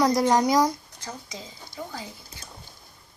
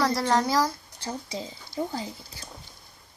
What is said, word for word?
만들려면 저대로 가야겠죠.